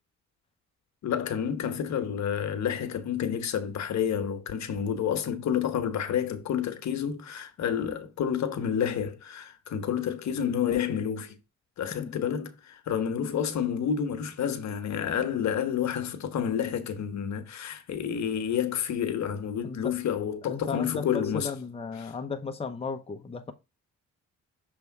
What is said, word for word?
لا، كان ممكن فكرة اللحية كان ممكن يكسب بحرية لو كانش موجود. هو أصلا كل طاقم البحرية كان كل تركيزه، ال- كل طاقم اللحية كان كل تركيزه إن هو يحمي لوفي. أخدت بالك؟ رغم إن لوفي أصلا وجوده ملوش لازمة، يعني أقل أقل واحد في طاقم اللحية كان يكفي عن وجود انت لوفي أو انت طاقم لوفي عندك كله مثلا. مثلا آه، عندك مثلا ماركو ده